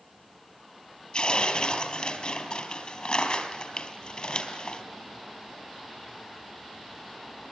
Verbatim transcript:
(no speech)